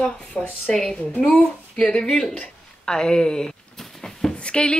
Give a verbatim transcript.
Så for satan. Nu bliver det vildt. Ej. Skal I lige